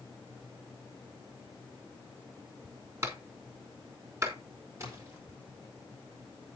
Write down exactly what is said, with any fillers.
(no speech)